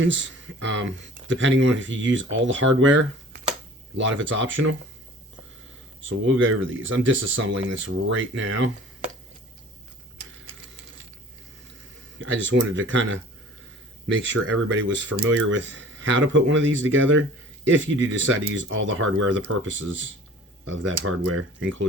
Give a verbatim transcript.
Um, depending on if you use all the hardware, a lot of it's optional. So we'll go over these. I'm disassembling this right now. I just wanted to kind of make sure everybody was familiar with how to put one of these together if you do decide to use all the hardware, the purposes of that hardware included.